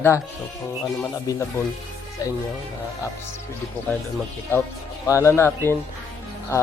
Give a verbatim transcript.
So kung ano man available sa inyo na apps, pwede po kayo doon mag-check out. Paalam natin